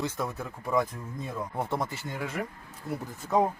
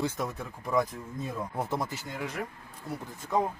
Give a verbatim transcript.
виставити рекуперацію в Ніро в автоматичний режим. Кому буде цікаво,